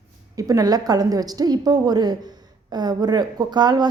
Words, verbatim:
இப்போ நல்லா கலந்து வச்சுட்டு இப்போ ஒரு ஒரு கால்வாசி